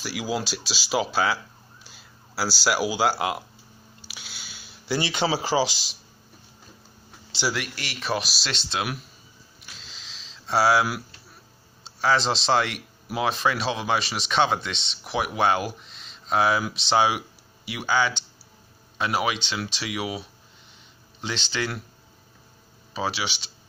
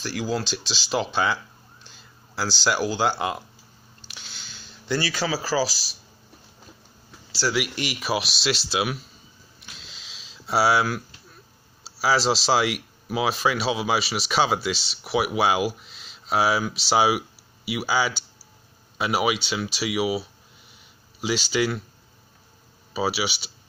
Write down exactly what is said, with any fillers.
that you want it to stop at and set all that up. Then you come across to the E C O S system. Um, as I say, my friend Hovermotion has covered this quite well. Um, so you add an item to your listing by just